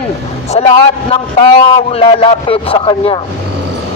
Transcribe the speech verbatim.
sa lahat ng taong lalapit sa Kanya.